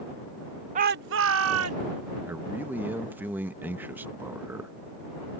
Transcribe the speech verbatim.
Advance! I really am feeling anxious about her.